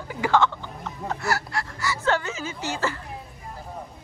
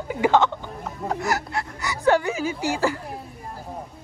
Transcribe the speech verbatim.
Sabi ni tita.